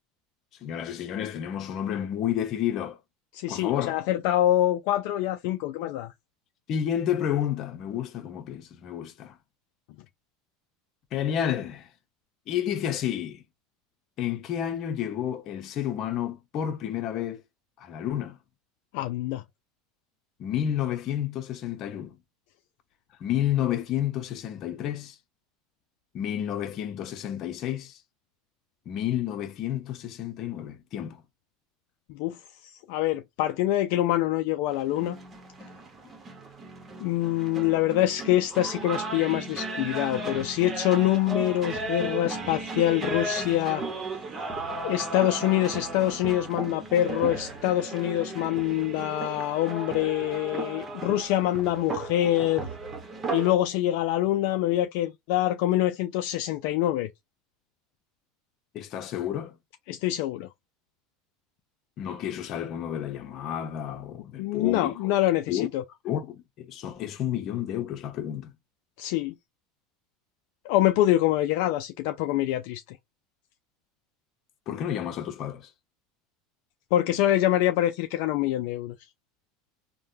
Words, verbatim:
Señoras y señores, tenemos un hombre muy decidido. Sí, Por sí, o sea, ha favor. acertado cuatro, ya cinco, ¿qué más da? Siguiente pregunta. Me gusta cómo piensas, me gusta. Genial. Y dice así, ¿en qué año llegó el ser humano por primera vez a la Luna? Anda. mil novecientos sesenta y uno, mil novecientos sesenta y tres, mil novecientos sesenta y seis, mil novecientos sesenta y nueve. Tiempo. Uf. A ver, partiendo de que el humano no llegó a la luna, mmm, la verdad es que esta sí que nos pilla más descuidado, pero si he hecho números, guerra espacial, Rusia, Estados Unidos, Estados Unidos manda perro, Estados Unidos manda hombre, Rusia manda mujer, y luego se llega a la luna, me voy a quedar con mil novecientos sesenta y nueve. ¿Estás seguro? Estoy seguro. ¿No quieres usar el bono de la llamada o del público? No, no lo necesito. Eso es un millón de euros la pregunta. Sí. O me puedo ir como he llegado, así que tampoco me iría triste. ¿Por qué no llamas a tus padres? Porque solo les llamaría para decir que gana un millón de euros.